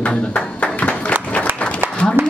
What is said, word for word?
감사합니다.